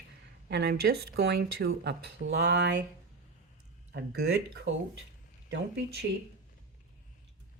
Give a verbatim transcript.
And I'm just going to apply a good coat. Don't be cheap.